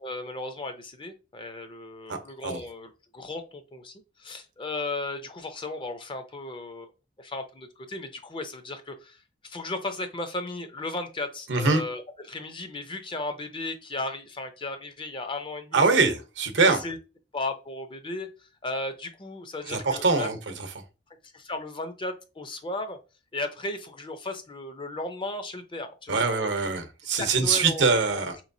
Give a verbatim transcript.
Heu, malheureusement elle est décédée, heu, le Ah, le grand, pardon. heu, le plus grand tonton aussi. Heu, du coup forcément, bah, on fait un peu, heu, on fait un peu de notre côté, mais du coup, ouais, ça veut dire que faut que je le fasse avec ma famille le vingt-quatre, Mmh mh. heu, après-midi, mais vu qu'il y a un bébé qui arri enfin qui est arrivé il y a un an et Ah demi, oui! Super! c'est par rapport au bébé, heu, du coup, ça veut C'est dire qu'il important, va hein, pour les enfants. il faut faire le vingt-quatre au soir et après il faut que je lui en fasse le le lendemain chez le père, tu Ouais, vois? ouais, Donc, ouais, heu, ouais, ouais. C'est c'est quatre une Noël suite, en heu